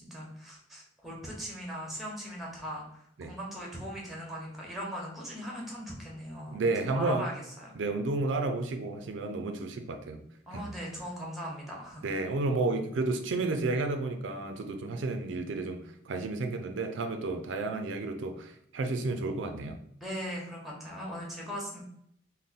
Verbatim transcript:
진짜 골프 취미나 수영 취미나 다 네. 건강 쪽에 도움이 되는 거니까 이런 거는 꾸준히 하면 참 좋겠네요. 네, 한번 알아봐야겠어요. 네, 운동을 알아보시고 하시면 너무 좋으실 것 같아요. 아, 네, 조언 감사합니다. 네, 오늘 뭐 그래도 취미에 대해서 이야기하다 보니까 저도 좀 하시는 일들에 좀 관심이 생겼는데 다음에 또 다양한 이야기를 또 할 수 있으면 좋을 것 같네요. 네, 그럴 것 같아요. 오늘 즐거웠습니다.